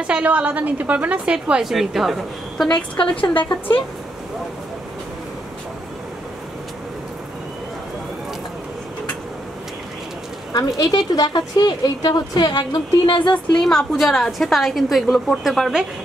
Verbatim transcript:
চাইলেও আলাদা নিতে পারবে না, সেট ওয়াইজে নিতে হবে। তো নেক্সট কালেকশন দেখাচ্ছি। আমি এইটা একটু দেখাচ্ছি, এইটা হচ্ছে একদম টিনেজার স্লিম আপু যারা আছে তারা কিন্তু এগুলো পড়তে পারবে।